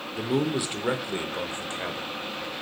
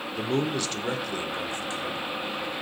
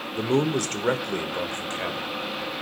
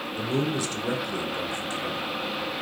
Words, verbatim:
The moon was directly above the cabin.